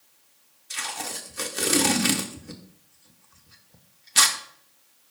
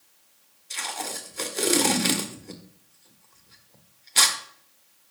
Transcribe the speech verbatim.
(no speech)